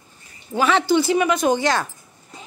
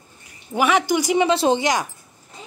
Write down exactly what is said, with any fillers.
वहाँ तुलसी में बस हो गया।